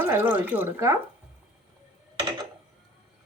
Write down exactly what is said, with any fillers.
വെള്ളം ഒഴിച്ചു കൊടുക്കാം.